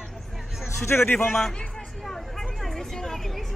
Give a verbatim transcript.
是这个地方吗？